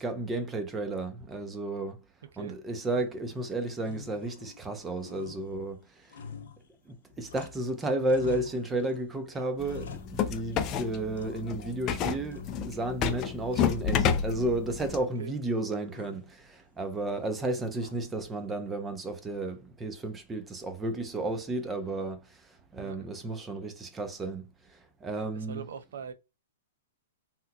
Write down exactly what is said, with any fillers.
gab einen Gameplay-Trailer. Also, okay. Und ich sag, ich muss ehrlich sagen, es sah richtig krass aus. Also, ich dachte so teilweise, als ich den Trailer geguckt habe, die äh, in dem Videospiel sahen die Menschen aus wie in echt. Also, das hätte auch ein Video sein können. Aber, also das heißt natürlich nicht, dass man dann, wenn man es auf der P S fünf spielt, das auch wirklich so aussieht, aber ähm, es muss schon richtig krass sein. Ähm, das war doch auch bei